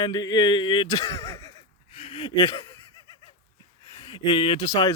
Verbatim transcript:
and it it, it, it decides